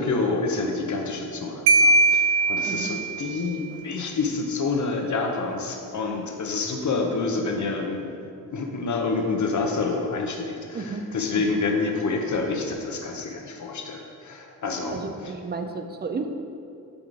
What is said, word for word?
Tokio ist ja eine gigantische Zone. Und es ist so die wichtigste Zone Japans. Und es ist super böse, wenn hier na, irgendein Desaster einschlägt. Mhm. Deswegen werden hier Projekte errichtet, das kannst du dir gar nicht vorstellen. Also, also wie meinst du Zoll?